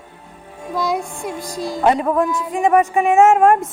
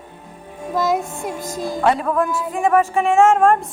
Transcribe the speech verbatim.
Başka bir şey. Ali Baba'nın çiftliğinde başka neler var? Biz